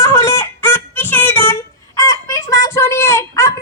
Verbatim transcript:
তাহলে এক পিসেই দেন। এক পিস মাংস নিয়ে